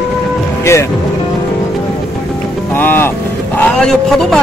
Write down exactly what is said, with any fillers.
예. 아, 아, 요 파도만